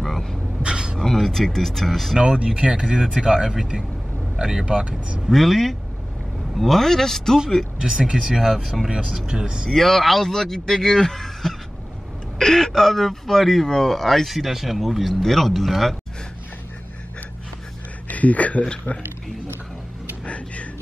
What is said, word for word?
Bro, I'm gonna take this test. No, you can't, because you have to take out everything out of your pockets. Really? What? That's stupid. Just in case you have somebody else's piss. Yo, I was lucky thinking. That'd been funny, bro. I see that shit in movies. They don't do that. He could, bro.